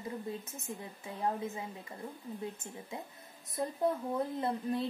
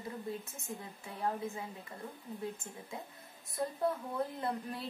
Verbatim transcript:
ಅದ್ರ ಬೀಡ್ಸ್ ಸಿಗುತ್ತೆ, ಯಾವ ಡಿಸೈನ್ ಬೇಕಾದರೂ ಬೀಡ್ಸ್ ಸಿಗುತ್ತೆ. ಸ್ವಲ್ಪ ಹೋಲ್ ಮೇಡ್